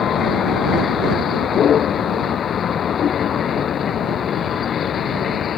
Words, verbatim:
(no speech)